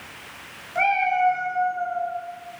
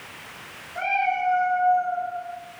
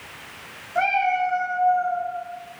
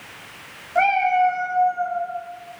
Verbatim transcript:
(no speech)